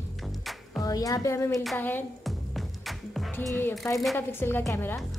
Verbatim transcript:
और यहाँ पे हमें मिलता है फाइव मेगा पिक्सल का कैमरा